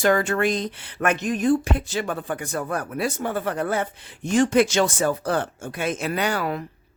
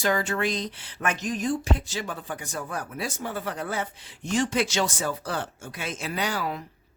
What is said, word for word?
surgery. Like you, you picked your motherfucking self up. When this motherfucker left, you picked yourself up, okay? And now